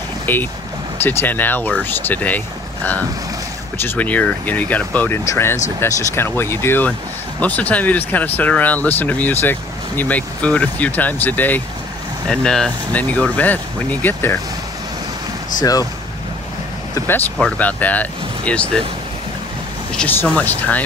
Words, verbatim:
eight to ten hours today, uh, which is when you're, you know, you got a boat in transit. That's just kind of what you do. And most of the time you just kind of sit around, listen to music, you make food a few times a day, and, uh, and then you go to bed when you get there. So the best part about that is that there's just so much time